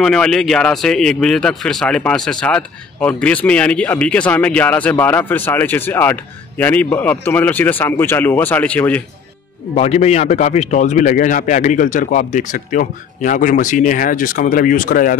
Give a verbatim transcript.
होने वाली है ग्यारह से एक बजे तक, फिर साढ़े पाँच से सात, और ग्रीष्म यानी कि अभी के समय में ग्यारह से बारह, फिर साढ़े छः से आठ, यानी अब तो मतलब सीधा शाम को चालू होगा साढ़े छः बजे। बाकी भाई यहाँ पे काफ़ी स्टॉल्स भी लगे हैं जहाँ पे एग्रीकल्चर को आप देख सकते हो। यहाँ कुछ मशीनें हैं जिसका मतलब यूज़ करा जाता है